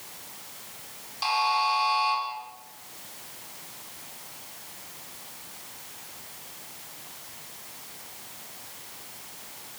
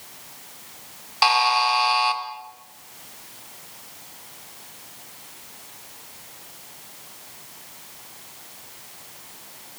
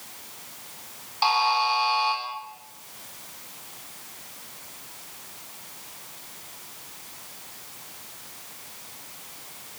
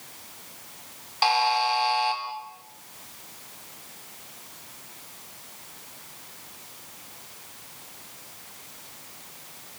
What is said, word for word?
(no speech)